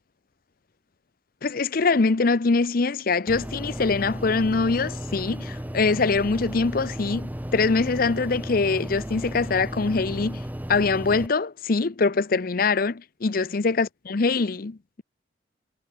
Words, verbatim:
Pues es que realmente no tiene ciencia. Justin y Selena fueron novios, sí, eh, salieron mucho tiempo, sí. Tres meses antes de que Justin se casara con Hailey, habían vuelto, sí, pero pues terminaron y Justin se casó con Hailey.